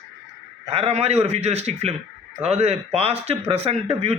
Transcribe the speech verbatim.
வேறு மாதிரி ஒரு ஃபியூச்சரிஸ்டிக் ஃபிலிம். அதாவது பாஸ்ட்டு, ப்ரெசண்ட்டு, ஃபியூச்சர்